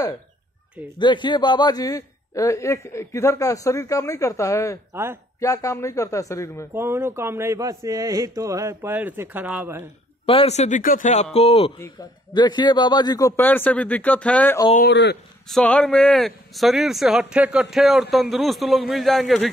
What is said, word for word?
देखिए बाबा जी, एक किधर का शरीर काम नहीं करता है? आ? क्या काम नहीं करता है शरीर में? कौनो काम नहीं, बस यही तो है, पैर से खराब है। पैर से दिक्कत है आपको? देखिए बाबा जी को पैर से भी दिक्कत है, और शहर में शरीर से हट्ठे कट्ठे और तंदुरुस्त लोग मिल जाएंगे।